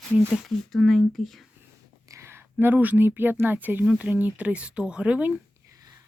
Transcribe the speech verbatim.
Він такий тоненький. Наружний п'ятнадцять, внутрішній триста гривень.